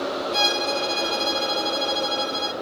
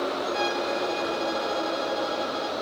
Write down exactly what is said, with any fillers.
(no speech)